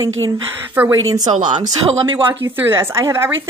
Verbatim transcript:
thinking for waiting so long. So let me walk you through this. I have everything